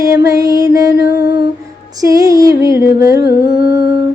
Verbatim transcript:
ఏమైనను చేయి విడువరు.